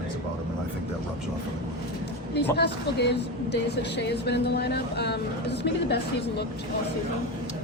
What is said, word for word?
about him, and I think that rubs off on the group. These past couple days, days that Shea has been in the lineup, um, is this maybe the best he's looked all season?